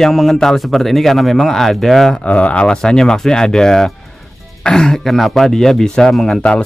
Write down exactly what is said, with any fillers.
yang mengental seperti ini karena memang ada uh, alasannya, maksudnya ada kenapa dia bisa mengental